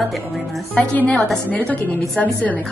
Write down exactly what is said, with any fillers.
って思います。最近ね、私寝るときに三つ編みするのに